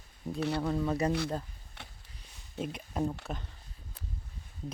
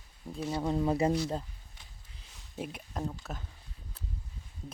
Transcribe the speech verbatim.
Hindi naman maganda. Ig ano ka.